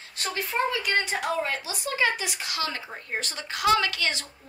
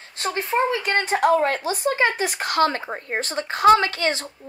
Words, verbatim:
So before we get into Elright, let's look at this comic right here. So the comic is